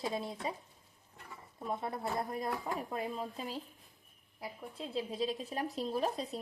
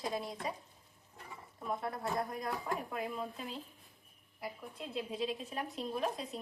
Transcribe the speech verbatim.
ছেড়ে নিয়েছে। তো মশলাটা ভাজা হয়ে যাওয়ার পর এরপর এর মধ্যে আমি অ্যাড করছি যে ভেজে রেখেছিলাম শিমগুলো, সেই